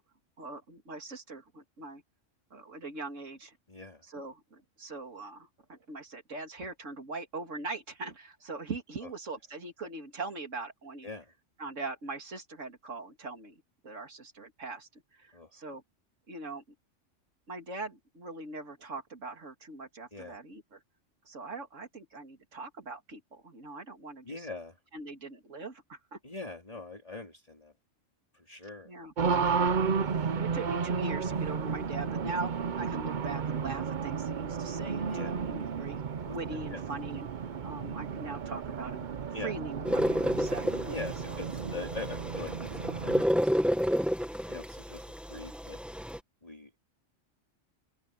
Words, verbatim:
uh, my sister with my uh, at a young age. Yeah. So so uh, my said dad's hair turned white overnight. So he he Oh, was so upset he couldn't even tell me about it when he yeah. found out. My sister had to call and tell me that our sister had passed. Oh, So you know, my dad really never talked about her too much after yeah. that either. So I don't. I think I need to talk about people. You know, I don't want to just Yeah. pretend they didn't live. Yeah. No, I, I understand that for sure. Yeah. It took me two years to get over my dad, but now I can look back and laugh at things he used to say and do. Yeah. He was very witty and Yeah. funny, and um, I can now talk about it Yeah. freely without being upset. Yeah. So good. I, I I feel like that's a great way to, you know, so that we